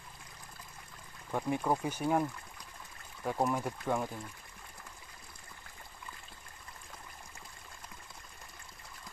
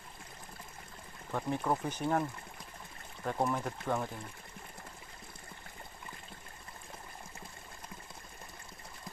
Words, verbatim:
Buat microfishingan recommended banget ini.